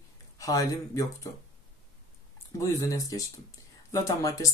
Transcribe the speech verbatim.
halim yoktu. Bu yüzden es geçtim. Zaten makyaj